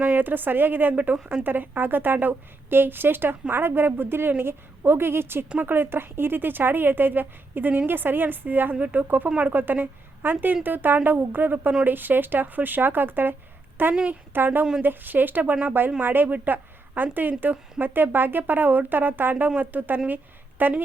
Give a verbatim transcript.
ನಾನು ಹೇಳ್ತಾರೆ ಸರಿಯಾಗಿದೆ ಅಂದ್ಬಿಟ್ಟು ಅಂತಾರೆ. ಆಗ ತಾಂಡವ್, ಏಯ್ ಶ್ರೇಷ್ಠ, ಮಾಡೋಕ್ಕೆ ಬೇರೆ ಬುದ್ಧಿಲಿ ನನಗೆ, ಹೋಗಿ ಚಿಕ್ಕ ಮಕ್ಕಳ ಹತ್ರ ಈ ರೀತಿ ಚಾಡಿ ಹೇಳ್ತಾ ಇದ್ವಿ, ಇದು ನಿನಗೆ ಸರಿ ಅನಿಸ್ತಿದ್ಯಾ ಅಂದ್ಬಿಟ್ಟು ಕೋಪ ಮಾಡ್ಕೊಳ್ತಾನೆ. ಅಂತಿಂತೂ ತಾಂಡವ್ ಉಗ್ರ ರೂಪ ನೋಡಿ ಶ್ರೇಷ್ಠ ಫುಲ್ ಶಾಕ್ ಆಗ್ತಾಳೆ. ತನ್ವಿ ತಾಂಡವ್ ಮುಂದೆ ಶ್ರೇಷ್ಠ ಬಣ್ಣ ಬಯಲು ಮಾಡೇ ಬಿಟ್ಟ. ಅಂತೂ ಇಂತೂ ಮತ್ತೆ ಭಾಗ್ಯಪರ ಓಡ್ತಾರ ತಾಂಡವ್ ಮತ್ತು ತನ್ವಿ. ತನ್ವಿ